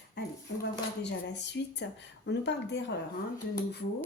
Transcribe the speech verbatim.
Allez, on va voir déjà la suite. On nous parle d'erreur, hein, de nouveau.